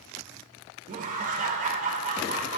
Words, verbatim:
(no speech)